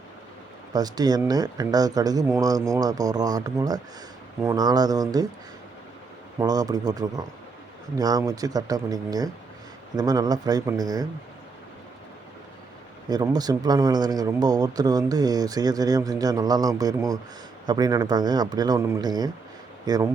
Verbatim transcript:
First எண்ணெய், ரெண்டாவது கடுகு, மூணாவது மூணாவது போடுறோம் ஆட்டு மூளை, மூ நாலாவது வந்து மிளகா பொடி போட்டிருக்கோம். ஞாபகம் வச்சு கரெக்டாக பண்ணிக்கோங்க. இந்த மாதிரி நல்லா ஃப்ரை பண்ணுங்கள். இது ரொம்ப சிம்பிளான வேலை தானுங்க. ரொம்ப ஒவ்வொருத்தர் வந்து செய்ய தெரியாமல் செஞ்சால் நல்லாலாம் போயிடுமோ அப்படின்னு நினைப்பாங்க. அப்படியெல்லாம் ஒன்றும் இல்லைங்க. இது ரொம்ப